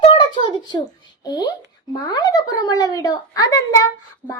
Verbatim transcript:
സംശയത്തോടെ ചോദിച്ചു, ഏ മാളികപ്പുറമുള്ള വീടോ? അതെന്താ?